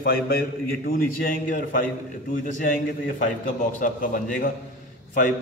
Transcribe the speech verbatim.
Five by ये to नीचे आएंगे और फाइव टू इधर से आएंगे तो ये फाइव का बॉक्स आपका बन जाएगा। फाइव